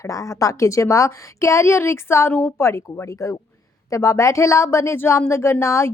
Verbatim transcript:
અથડાયા હતા કે જેમાં કેરિયર રિક્ષાનું પડીકું વળી ગયું. તેમાં બેઠેલા બંને જામનગરના